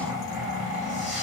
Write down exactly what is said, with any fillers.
(no speech)